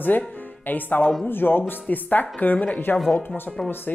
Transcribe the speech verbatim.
fazer é instalar alguns jogos, testar a câmera e já volto mostrar pra vocês